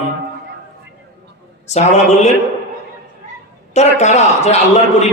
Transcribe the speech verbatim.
সাহাবারা বললেন, তারা কারা যারা আল্লাহর